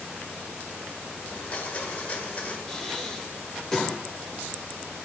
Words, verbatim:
(no speech)